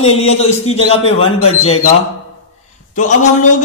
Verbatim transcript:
ले लिए तो इसकी जगह पे वन बच जाएगा। तो अब हम लोग